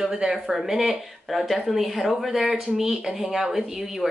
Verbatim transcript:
over there for a minute, but I'll definitely head over there to meet and hang out with you. You are